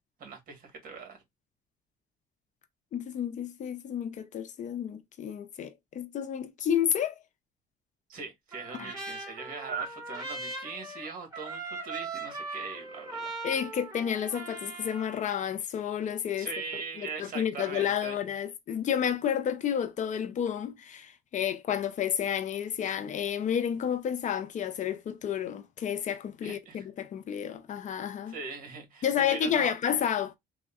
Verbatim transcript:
Son las pistas que te voy a dar. dos mil dieciséis, dos mil catorce, dos mil quince. ¿Es dos mil quince? Sí, sí, es dos mil quince. Yo viajaba al futuro en dos mil quince y yo, todo muy futurista y no sé qué, y bla, bla, bla. Y que tenía los zapatos que se amarraban solos y Sí, eso, las patinetas exactamente. voladoras. Yo me acuerdo que hubo todo el boom eh, cuando fue ese año y decían, eh, miren cómo pensaban que iba a ser el futuro, que se ha cumplido, que no se ha cumplido. Ajá, Sí, ajá. Yo y sabía que mira, ya había no. pasado,